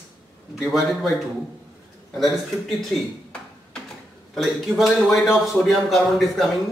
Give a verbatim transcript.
divided by two, and that is fifty-three. So equivalent weight of sodium carbonate is coming